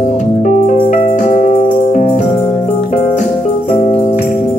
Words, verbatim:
(no speech)